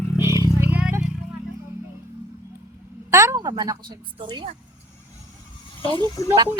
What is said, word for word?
Taro ka ba na ko sa istorya? Taro ko na ko